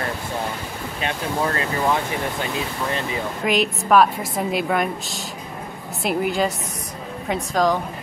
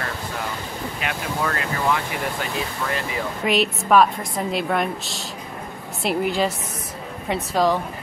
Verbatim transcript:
So, Captain Morgan, if you're watching this, I need a brand deal. Great spot for Sunday brunch. Saint Regis, Princeville.